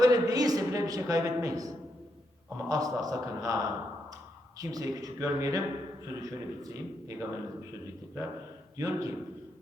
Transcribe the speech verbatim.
Böyle değilse bile bir şey kaybetmeyiz. Ama asla sakın ha, kimseyi küçük görmeyelim. Sözü şöyle bitireyim. Peygamberimiz bir sözü tekrar. Diyor ki,